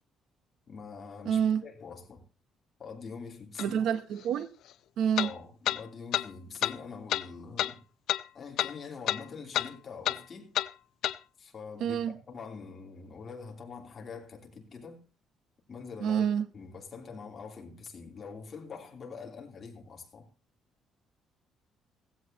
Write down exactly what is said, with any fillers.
ما مش امم بحبه اصلا. اقضي يومي في البسين. بتفضل في البول. امم اه بقضي يومي في البسين انا وال ايا كان يعني. هو عامة الشاليه بتاع اختي، فبيبقى امم طبعا ولادها طبعا حاجات كتاكيت كده. بنزل ألعب امم بستمتع معاهم أوي في البسين. لو في البحر ببقى قلقان عليهم أصلا.